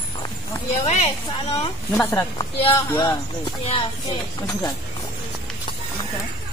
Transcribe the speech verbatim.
Ya wes, ano? Numpak serat? Ya. Ya. Ya, oke. Mas bukan? Bukan.